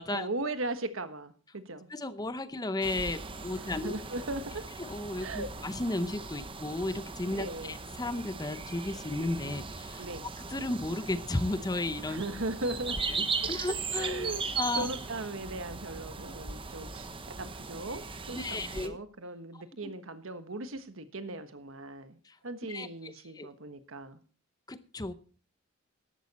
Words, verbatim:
네, 맞아요. 오해를 하실까 봐. 그죠? 집에서 뭘 하길래 왜 오지 않는 어 이렇게 맛있는 음식도 있고 이렇게 재미나게 네. 사람들과 즐길 수 있는데 어 네. 그들은 모르겠죠, 저의 이런 아. 소속감에 대한 별로 그런 좀 부담스러움, 네네. 소속감 부족 그런 느끼는 감정을 모르실 수도 있겠네요, 정말. 현지인이시다 네네. 보니까. 그쵸.